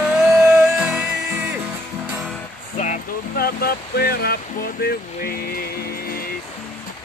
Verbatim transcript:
Саду на топира подивись.